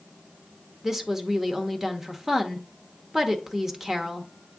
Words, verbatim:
This was really only done for fun, but it pleased Carol.